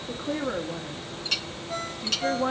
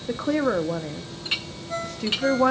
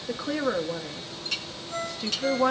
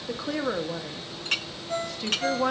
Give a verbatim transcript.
The clearer one. Do you prefer one